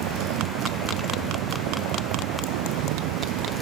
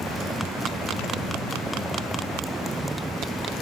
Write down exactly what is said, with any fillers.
(no speech)